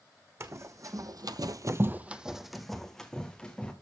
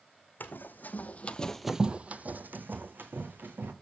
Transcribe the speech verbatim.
(no speech)